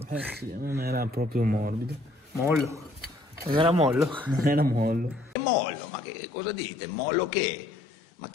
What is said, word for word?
Eh sì, non era proprio morbido. Mollo. Non era mollo. Non era mollo. Mollo, ma che cosa dite? Mollo che?